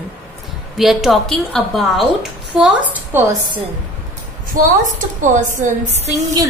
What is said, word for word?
We are talking about first person. First person singular.